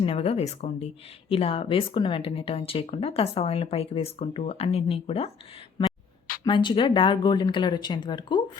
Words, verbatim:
చిన్నవిగా వేసుకోండి. ఇలా వేసుకున్న వెంటనే టర్న్ చేయకుండా కాస్త ఆయిల్ని పైకి వేసుకుంటూ అన్నింటినీ కూడా మంచిగా డార్క్ గోల్డెన్ కలర్ వచ్చేంత వరకు